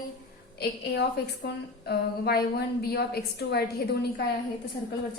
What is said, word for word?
एक ए of x कोण Y one B of x to Y हे दोन्ही काय आहे तर सर्कलवरच्या